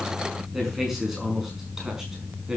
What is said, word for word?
Their faces almost touched.